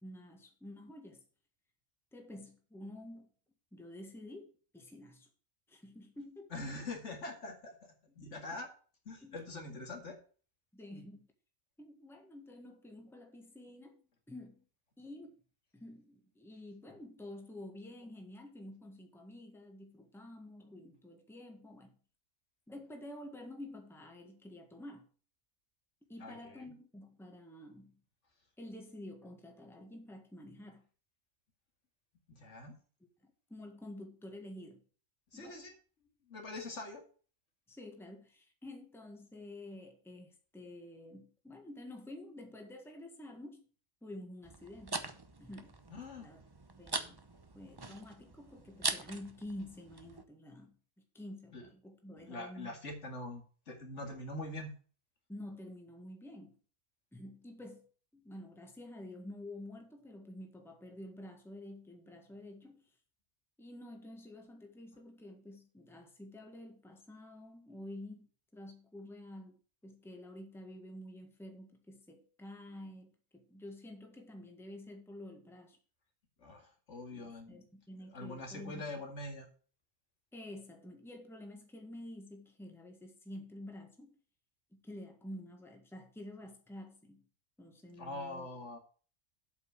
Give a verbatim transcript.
unas, unas joyas. Entonces, pues, uno, yo decidí piscinazo. Ya, estos son interesantes. Sí. Bueno, entonces nos fuimos para la piscina y, y bueno, todo estuvo bien, genial. Fuimos con cinco amigas, disfrutamos, fuimos todo el tiempo. Bueno, después de devolvernos, mi papá, él quería tomar. Y para, Ok. tom- para, él decidió contratar a alguien para que manejara, Ya. como el conductor elegido. Sí, sí, Bueno, sí. Me parece sabio. sí, claro. Entonces, este, bueno, entonces nos fuimos, después de regresarnos, tuvimos un accidente. ¡Ah! La- Fue, fue traumático porque pues eran mis quince, imagínate, la, mis quince, o sea, algo que lo deja La, la uno, fiesta no, te- no terminó muy bien. no terminó muy bien. Y pues, bueno, gracias a Dios no hubo muerto, pero pues mi papá perdió el brazo derecho, el brazo derecho. Y no, entonces soy bastante triste porque pues así te hablé del pasado, hoy transcurre al, pues que él ahorita vive muy enfermo porque se cae, porque yo siento que también debe ser por lo del brazo, Ah, no obvio, sé, en- eso tiene que ver alguna por secuela de eso. por medio. Exactamente, y el problema es que él me dice que él a veces siente el brazo y que le da como una, ra- ra- quiere rascarse, entonces no, Oh,